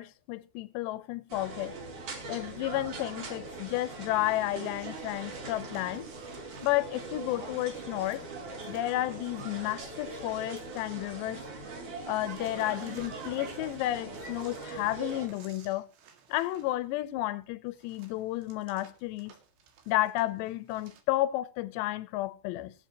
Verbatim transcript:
which people often forget. Everyone thinks it's just dry islands and scrubland, but if you go towards north, there are these massive forests and rivers. Uh, there are even places where it snows heavily in the winter. I have always wanted to see those monasteries that are built on top of the giant rock pillars.